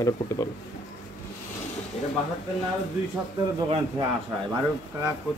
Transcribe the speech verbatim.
এটা করতে পারবো। এটা বাসাতে না দুই সপ্তাহ দোকান থেকে আসা, এবারে